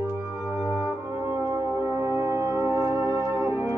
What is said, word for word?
(no speech)